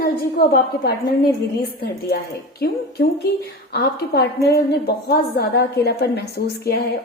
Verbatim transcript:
Energy को अब आपके पार्टनर ने रिलीज कर दिया है। क्यों? क्योंकि आपके पार्टनर ने बहुत ज्यादा अकेलापन महसूस किया है